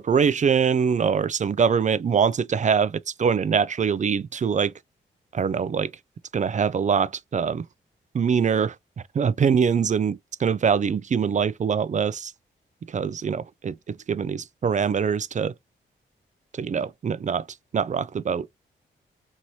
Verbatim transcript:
corporation or some government wants it to have, it's going to naturally lead to like, I don't know, like it's going to have a lot um, meaner opinions, and it's going to value human life a lot less because, you know, it, it's given these parameters to, to, you know, n- not, not rock the boat.